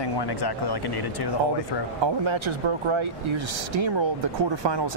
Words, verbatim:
went exactly like it needed to the whole all way through. All the matches broke right. You just steamrolled the quarterfinals